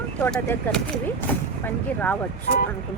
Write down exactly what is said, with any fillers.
తోట దగ్గరికి ఇవి పనికి రావచ్చు అనుకుంటున్నాను.